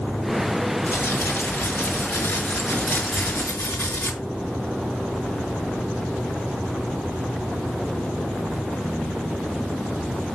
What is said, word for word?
(no speech)